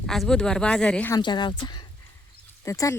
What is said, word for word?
आज बुधवार बाजार आहे आमच्या गावचा, तर चाल